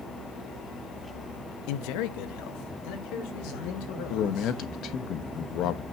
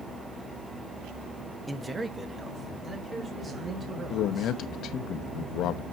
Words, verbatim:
In very good health, and appears resigned to her romantic team with Robert